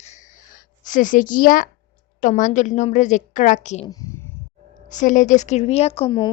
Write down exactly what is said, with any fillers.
se seguía tomando el nombre de Kraken. Se le describía como